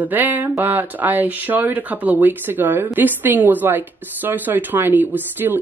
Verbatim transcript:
there, but I showed a couple of weeks ago. This thing was like so, so tiny. It was still